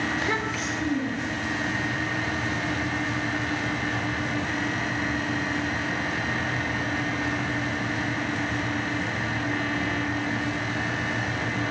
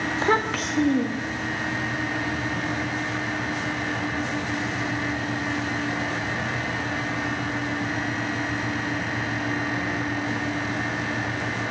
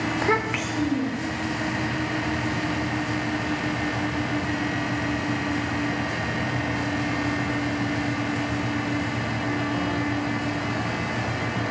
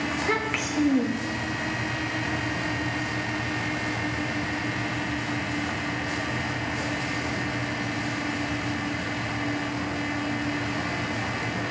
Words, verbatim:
Taxi.